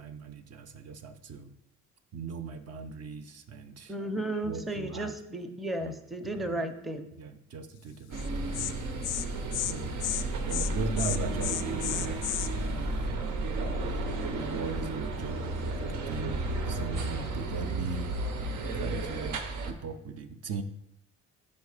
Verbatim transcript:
line managers. I just have to know my boundaries and mm-hmm. so you just be yes to do the right thing. Yeah, just to do the right thing. So that was actually so keep up with the team.